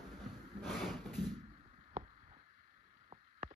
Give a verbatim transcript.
(no speech)